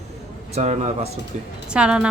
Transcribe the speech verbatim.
চার আনা পাঁচশো চার আনা